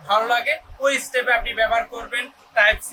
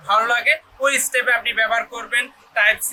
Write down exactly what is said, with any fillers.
ভালো লাগে ওই স্টেপে আপনি ব্যবহার করবেন। টাইপ